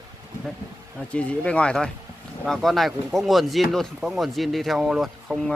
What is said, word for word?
Đấy, chỉ dĩ bên ngoài thôi. Và con này cũng có nguồn zin luôn, có nguồn zin đi theo luôn, không